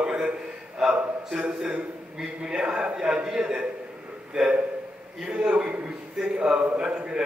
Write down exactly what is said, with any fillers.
Uh, so, so we, we now have the idea that that even though we, we think of electric